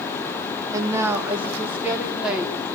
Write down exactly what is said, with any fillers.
And now, as it is getting late,